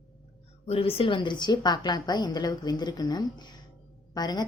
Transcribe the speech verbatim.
ஒரு விசில் வந்துருச்சு. பார்க்கலாம் இப்போ எந்த அளவுக்கு வெந்திருக்குன்னு பாருங்கள்.